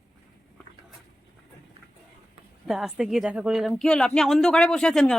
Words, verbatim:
তা আসতে গিয়ে দেখা করে এলাম। কি হলো, আপনি অন্ধকারে বসে আছেন কেন?